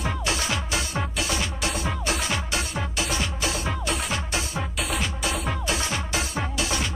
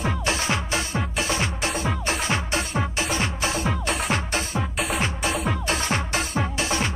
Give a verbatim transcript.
(no speech)